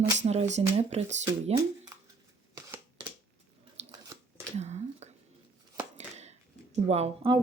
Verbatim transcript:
у нас наразі не працює. Так. Вау.